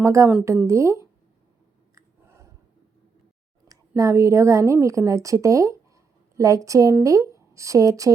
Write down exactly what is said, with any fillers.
కమ్మగా ఉంటుంది. నా వీడియో కానీ మీకు నచ్చితే లైక్ చేయండి, షేర్ చేయండి.